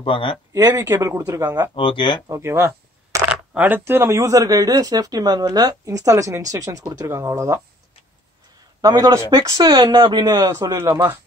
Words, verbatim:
AV cable கொடுத்திருக்காங்க. Okay ஓகேவா. அடுத்து நம்ம user guide, safety manual, installation instructions கொடுத்திருக்காங்க. அவ்வளவுதான். நம்ம இதோட ஸ்பெக்ஸ் என்ன அப்படின்னு சொல்லிடலாமா?